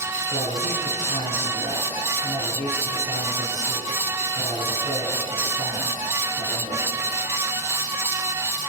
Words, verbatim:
Relative time to that, and relative time to sleep, and I will pray for time.